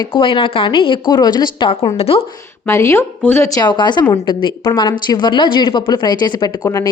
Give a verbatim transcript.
ఎక్కువైనా కానీ ఎక్కువ రోజులు స్టాక్ ఉండదు మరియు బూజు వచ్చే అవకాశం ఉంటుంది. ఇప్పుడు మనం చివర్లో జీడిపప్పులు ఫ్రై చేసి పెట్టుకున్న